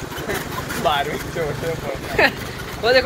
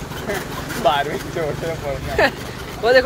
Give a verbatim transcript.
बारहवीं वो देखो